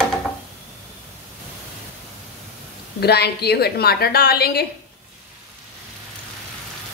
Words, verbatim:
Grind किए हुए टमाटर डाल लेंगे।